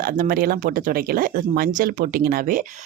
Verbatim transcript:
அந்த மாதிரியெல்லாம் போட்டு துடைக்கல. இதுக்கு மஞ்சள் போட்டிங்கனாவே